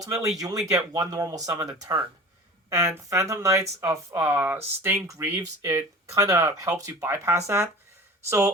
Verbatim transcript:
ultimately you only get one normal summon a turn. And Phantom Knights of uh, Stained Greaves, it kind of helps you bypass that. So